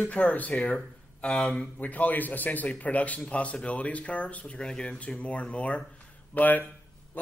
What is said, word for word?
Two curves here. Um, we call these essentially production possibilities curves, which we're going to get into more and more. But